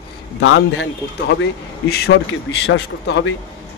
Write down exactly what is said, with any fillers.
দান ধ্যান করতে হবে, ঈশ্বরকে বিশ্বাস করতে হবে।